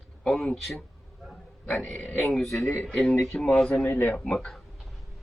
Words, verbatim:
Onun için yani en güzeli elindeki malzemeyle yapmak.